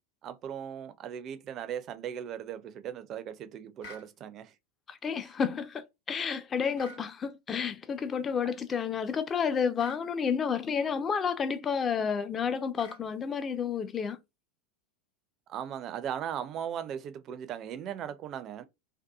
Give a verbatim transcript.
அப்புறம் அது வீட்ல நெறைய சண்டைகள் வருது அப்டின்னு சொல்லிட்டு அந்த தொலைக்காட்சிய தூக்கி போட்டு உடைச்சுட்டாங்க. அடே அடேங்கப்பா! தூக்கி போட்டு உடைச்சுட்டாங்க. அதுக்கப்புறம் அது வாங்கணும்னு எண்ணம் வரலையா? ஏன்னா அம்மாலாம் கண்டிப்பா நாடகம் பார்க்கணும். அந்த மாரி எதுவும் இல்லையா? ஆமாங்க. அது ஆனா அம்மாவும் அந்த விஷயத்த புரிஞ்சுட்டாங்க. என்ன நடக்கும்னாங்க